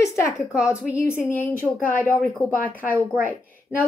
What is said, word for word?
This stack of cards, we're using the Angel Guide Oracle by Kyle Gray. Now,